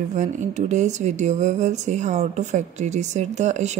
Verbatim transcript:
Everyone, in today's video we will see how to factory reset the Ashok